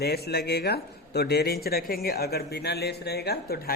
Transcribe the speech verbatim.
less लगेगा तो डेढ़ इंच रखेंगे, अगर बिना लेस रहेगा तो ढाई